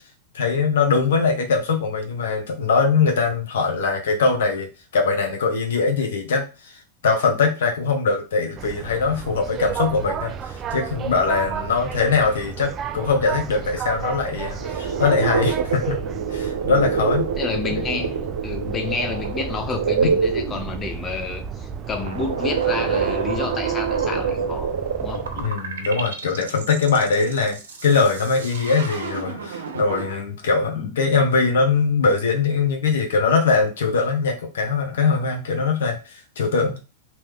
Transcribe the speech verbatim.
thấy nó đúng với lại cái cảm xúc của mình, nhưng mà nói người ta hỏi là cái câu này, cả bài này nó có ý nghĩa gì, thì chắc tao phân tích ra cũng không được, tại vì thấy nó phù hợp với cảm xúc của mình thôi. Chứ bảo là nó thế nào thì chắc cũng không giải thích được tại sao nó lại nó lại hay. Rất là khó. Tức là mình nghe, ừ, mình nghe là mình biết nó hợp với mình đấy, chứ còn mà để mà cầm bút viết ra là lý do tại sao tại sao thì khó, đúng không? Ừ, đúng rồi, kiểu để phân tích cái bài đấy là cái lời nó mang ý nghĩa gì, rồi rồi kiểu cái em vê nó biểu diễn những những cái gì, kiểu nó rất là trừu tượng ấy, nhạc của cá và các hồi vang kiểu nó rất là trừu tượng.